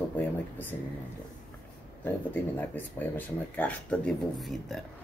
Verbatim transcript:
O poema que você me mandou. Então eu vou terminar com esse poema, chama Carta Devolvida.